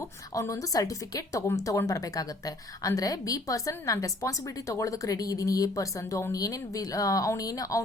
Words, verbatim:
ಅವನೊಂದು ಸರ್ಟಿಫಿಕೇಟ್ ತಗೊಂಡ್ ತಗೊಂಡ್ ಬರ್ಬೇಕಾಗುತ್ತೆ. ಅಂದ್ರೆ ಬಿ ಪರ್ಸನ್ ನಾನು ರೆಸ್ಪಾನ್ಸಿಬಿಲಿಟಿ ತಗೊಳ್ಳೋದಕ್ಕೆ ರೆಡಿ ಇದೀನಿ, ಎ ಪರ್ಸನ್ ಅವ್ನು ಏನೇನು ಅವ್ನು ಏನು